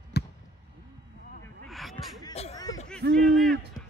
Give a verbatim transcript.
Mm.